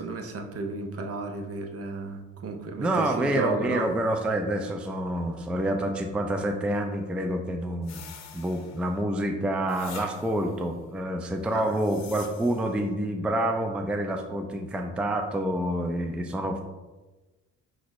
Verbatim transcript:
Secondo me sempre per imparare, per eh, comunque No, mettersi in vero, gioco, vero, no? però sai, adesso sono, sono arrivato a cinquantasette anni, credo che non, boh, la musica l'ascolto, eh, se trovo qualcuno di, di bravo magari l'ascolto incantato e, e sono